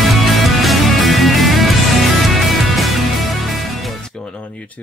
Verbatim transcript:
What's going on, YouTube?